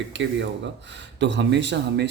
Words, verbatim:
लिख के दिया होगा। तो हमेशा हमेशा